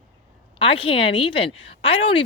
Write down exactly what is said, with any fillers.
I can't even. I don't even.